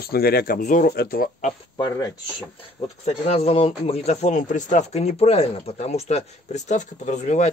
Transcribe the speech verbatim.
собственно говоря, к обзору этого аппаратища. Вот, кстати, назван он магнитофоном приставка неправильно, потому что приставка подразумевает